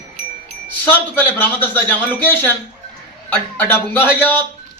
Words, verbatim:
ਸਭ ਤੋਂ ਪਹਿਲੇ ਬਰਾਮਦ ਦੱਸਦਾ ਜਾਵਾਂ ਲੋਕੇਸ਼ਨ ਅੱਡਾ ਬੁੰਗਾ ਹਯਾਤ